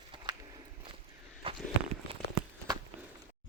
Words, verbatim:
(no speech)